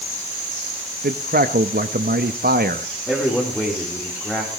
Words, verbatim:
It crackled like a mighty fire. Everyone waited with eager